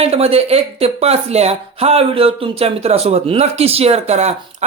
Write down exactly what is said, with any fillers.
कमेंटमध्ये एक ते पाच लिहा. हा व्हिडिओ तुमच्या मित्रासोबत नक्की शेअर करा.